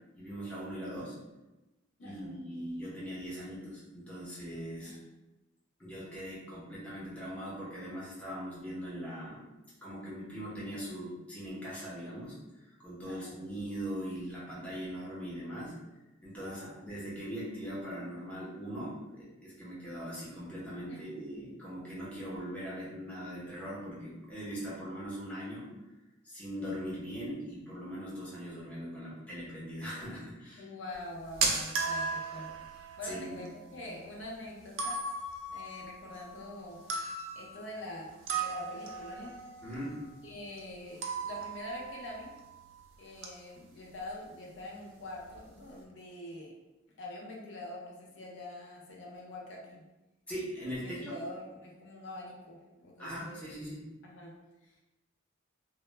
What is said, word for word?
Vivimos la uno y la dos Ajá. y yo tenía diez añitos. Entonces yo quedé completamente traumado porque además estábamos viendo en la... como que mi primo tenía su cine en casa, digamos, con todo el Ajá. sonido y la pantalla enorme y demás. Entonces, desde que vi Actividad Paranormal uno eh, es que me he quedado así completamente eh, como que no quiero volver a ver nada de terror porque he de estar por lo menos un año sin dormir bien y por lo menos dos años durmiendo con la tele prendida. Wow, wow, wow, qué fuerte, qué fuerte. Bueno, te Sí. cuento que una anécdota, eh, recordando esto de la, de la película, ¿no? Ujú. Eh, la primera vez que la vi, eh, yo estaba, yo estaba en un cuarto donde había un ventilador, no sé si allá se llama igual que aquí. Sí, en el El techo. ventilador es como un abanico, lo que se Ah, puede sí, sí, decir. sí. Ajá.